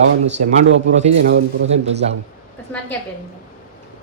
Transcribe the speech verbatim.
જવાનું છે, માંડવો પૂરો થઈ જાય ને હવન પૂરો થાય ને પછી જાઉં.